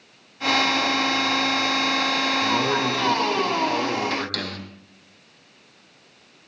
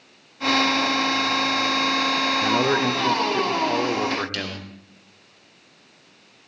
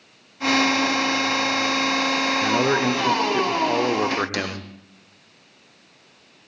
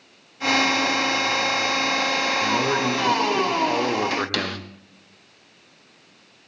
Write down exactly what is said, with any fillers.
Another instant it was all over for him.